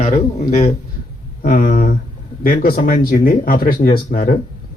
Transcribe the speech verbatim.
దేనికో సంబంధించింది ఆపరేషన్ చేసుకున్నారు.